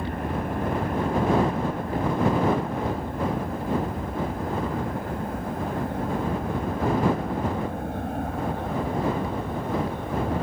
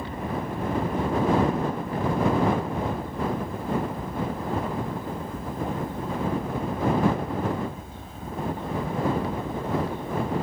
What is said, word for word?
(no speech)